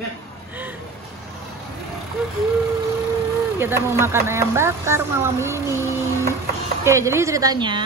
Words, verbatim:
Kita mau makan ayam bakar malam ini. Oke, jadi ceritanya